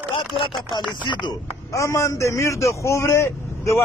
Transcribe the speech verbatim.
دا درته پالیسي دو امن د میر د خوبره